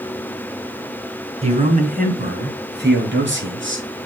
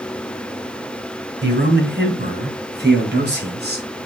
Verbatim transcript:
The Roman emperor Theodosius